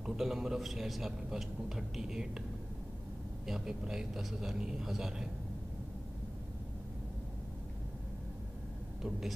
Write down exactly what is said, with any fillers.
Total number of shares है आपके पास to thirty eight. यहाँ पे प्राइस दस हज़ार नहीं है, हज़ार है। तो